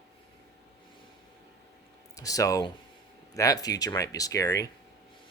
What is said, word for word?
So that future might be scary.